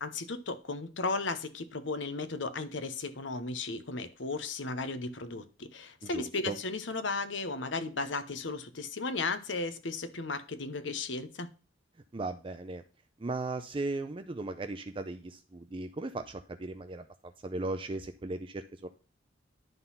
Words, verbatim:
Anzitutto controlla se chi propone il metodo ha interessi economici, come corsi magari o dei prodotti. Se le Giusto. spiegazioni sono vaghe o magari basate solo su testimonianze, spesso è più marketing che scienza. Va bene. Ma se un metodo magari cita degli studi, come faccio a capire in maniera abbastanza veloce se quelle ricerche sono